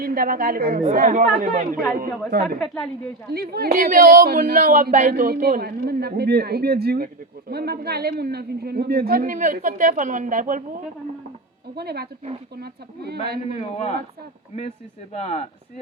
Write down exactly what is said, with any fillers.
Linda va aller comme ça. Ça fait là déjà. Numéro mon nom wa bay toton. Ou bien ou bien dire. Moi m'a aller mon nom vinn jeune. Ou bien dire. Numéro code téléphone on dai pour pour. On connaît pas tout le monde qui connaît WhatsApp. Ba numéro WhatsApp. Mais si c'est pas